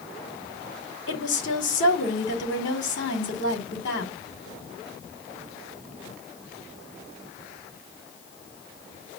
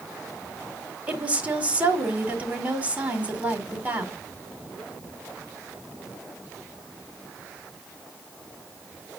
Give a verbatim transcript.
It was still so early that there were no signs of life without.